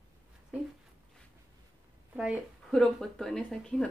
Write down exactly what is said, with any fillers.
¿Sí? Trae puro botones aquí, no